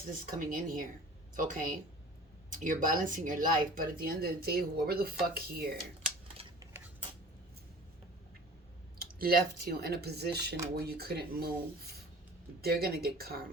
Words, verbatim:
This is coming in here. Okay? You're balancing your life, but at the end of the day, whoever the fuck here left you in a position where you couldn't move, they're going to get karma.